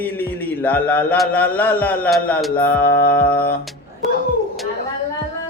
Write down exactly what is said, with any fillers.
Li li li la la la la la la la la la.